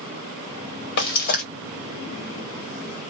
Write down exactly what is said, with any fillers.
(no speech)